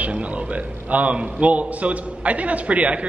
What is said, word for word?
A little bit. Um, well, so it's, I think that's pretty accurate.